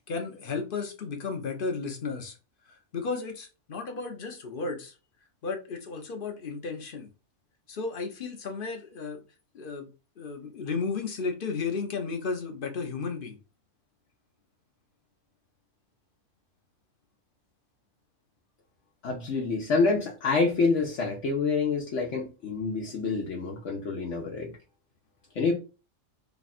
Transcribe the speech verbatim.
can help us to become better listeners, because it's not about just words, but it's also about intention. So I feel somewhere uh, uh, uh, removing selective hearing can make us a better human being. Absolutely. Sometimes I feel the selective hearing is like an invisible remote control in our head. Can you